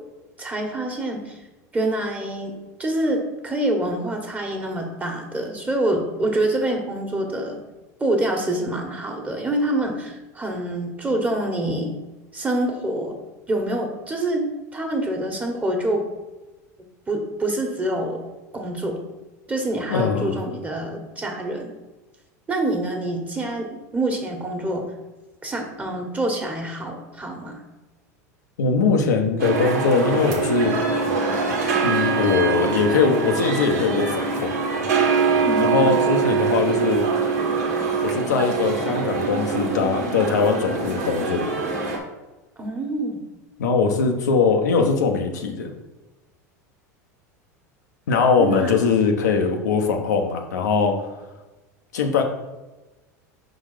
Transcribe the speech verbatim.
才发现原来就是可以文化差异那么大的，所以我我觉得这边工作的步调其实蛮好的，因为他们很注重你生活有没有，就是他们觉得生活就不不是只有工作，就是你还要注重你嗯。的家人。那你呢？你现在目前的工作上，嗯，做起来好好吗？我目前的工作，因为我是嗯，我也可以，我自己是也可以 work from home。然后之前的话就是我是在一个香港公司搭在台湾总部工作，哦，然后我是做，因为我是做媒体的，然后我们就哇，是可以 work from home 嘛，然后进办